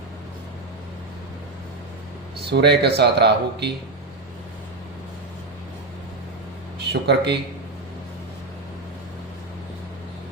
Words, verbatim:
सूर्य के साथ राहु की, शुक्र की,